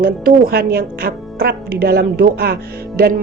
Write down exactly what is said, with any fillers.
dengan Tuhan yang akrab di dalam doa dan